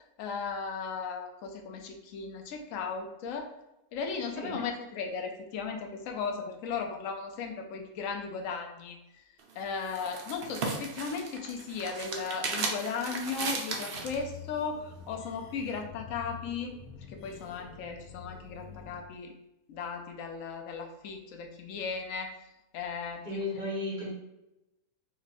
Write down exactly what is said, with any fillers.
eh, cose come check-in, check-out. E da lì non sapevo mai se credere effettivamente a questa cosa, perché loro parlavano sempre poi di grandi guadagni. Eh, non so se effettivamente ci sia del, del guadagno dietro a questo o sono più i grattacapi, perché poi sono anche, ci sono anche i grattacapi dati dal- dall'affitto, da chi viene, eh, Sì, più... noi